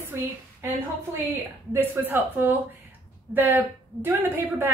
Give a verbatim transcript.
sweet, and hopefully this was helpful. The doing the paper bag